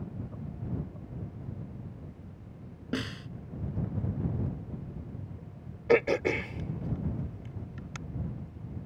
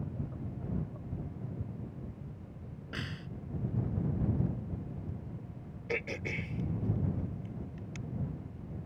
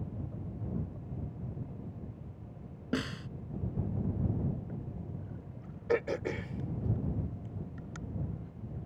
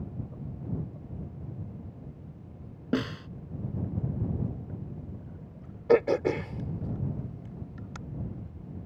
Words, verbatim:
(no speech)